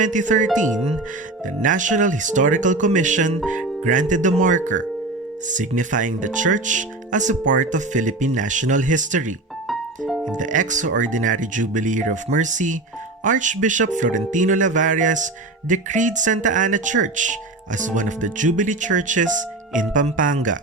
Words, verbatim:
twenty thirteen, the National Historical Commission granted the marker, signifying the church as a part of Philippine national history. In the Extraordinary Jubilee Year of Mercy, Archbishop Florentino Lavarias decreed Santa Ana Church as one of the Jubilee churches in Pampanga.